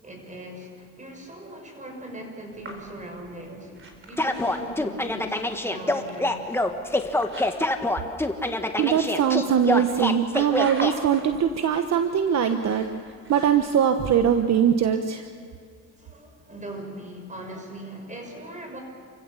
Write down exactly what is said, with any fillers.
It is. You're so much more connected to your surroundings. Teleport to another dimension. Don't let go. Stay focused. Teleport to another dimension. That sounds amazing. I've always wanted to try something like that, but I'm so afraid of being judged. Don't be. Honestly, it's more about